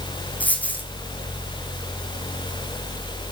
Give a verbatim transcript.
(no speech)